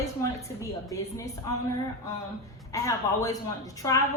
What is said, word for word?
I always wanted to be a business owner. Um, I have always wanted to travel.